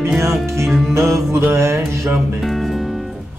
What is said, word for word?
Bien qu'il ne voudrait jamais